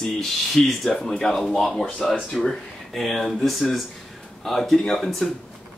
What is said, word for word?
See, she's definitely got a lot more size to her. And this is uh, getting up into